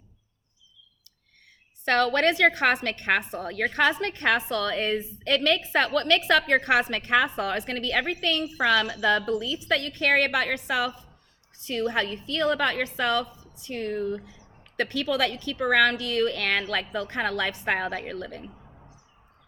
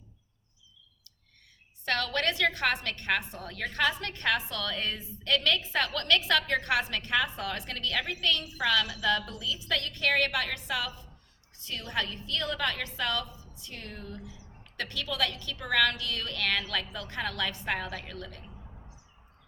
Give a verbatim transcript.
So what is your cosmic castle? Your cosmic castle is, it makes up, what makes up your cosmic castle is going to be everything from the beliefs that you carry about yourself, to how you feel about yourself, to the people that you keep around you, and like the kind of lifestyle that you're living.